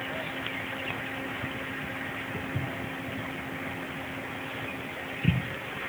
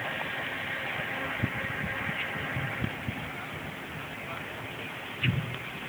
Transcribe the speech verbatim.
(no speech)